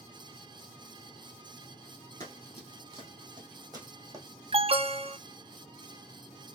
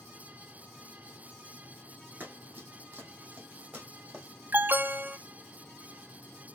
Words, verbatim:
(no speech)